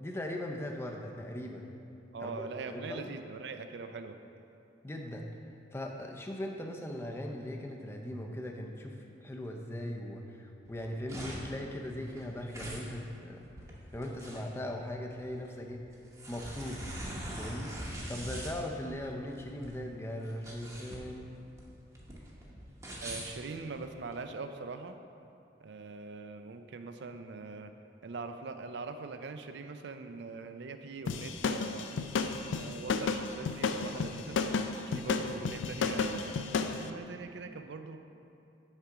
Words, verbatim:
دي تقريبا بتاعت ورده تقريبا. اه لا، هي اغنيه لذيذه رايقه كده وحلوه. جدا. فشوف انت مثلا الاغاني اللي هي كانت القديمه وكده كانت شوف حلوه ازاي و... ويعني فاهمني تلاقي كده زي فيها بهجه. لو انت لو انت سمعتها او حاجه تلاقي نفسك ايه مبسوط فاهمني. طب تعرف اللي هي اغنيه شيرين بتاعت جارة آه، شيرين ما بسمعلهاش قوي بصراحه. آه، ممكن مثلا آه، اللي اعرف لها اللي اعرفه الاغاني شيرين مثلا آه، اللي هي في اغنيه آه، وصل الشباب دي طبعا. في برضه اغنيه تانيه اغنيه تانيه كده كانت برضه